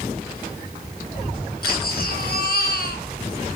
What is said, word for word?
(no speech)